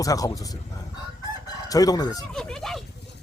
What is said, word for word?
생각하고 있었어요. 네. 저희 동네 됐습니다.